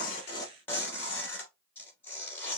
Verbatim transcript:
(no speech)